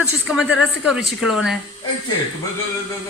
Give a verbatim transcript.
Ci scommetteresti che è un riciclone? Eh certo,